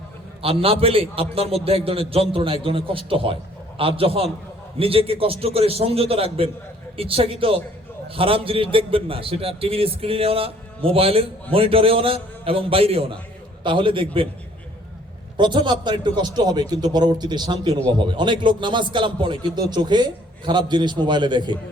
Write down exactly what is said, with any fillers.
আর না পেলে আপনার মধ্যে এক ধরনের যন্ত্রণা, এক ধরনের কষ্ট হয়। আর যখন নিজেকে কষ্ট করে সংযত রাখবেন, ইচ্ছাকৃত হারাম জিনিস দেখবেন না, সেটা টিভির স্ক্রিনেও না, মোবাইলের মনিটরেও না এবং বাইরেও না, তাহলে দেখবেন প্রথম আপনার একটু কষ্ট হবে কিন্তু পরবর্তীতে শান্তি অনুভব হবে। অনেক লোক নামাজ কালাম পড়ে কিন্তু চোখে খারাপ জিনিস মোবাইলে দেখে।